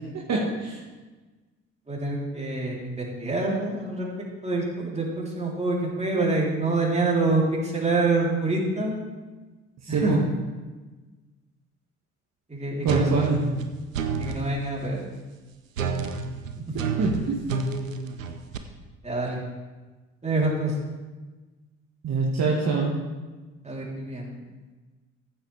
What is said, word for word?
Voy a tener que investigar al respecto del, ju- del próximo juego que juegue para no dañar a los pixel art puristas. Y que, y que tal no se, cual. y que no me vengan a pegar. Ya, dale. Te dejo entonces. Ya, chao, chao. Chao, que estés bien.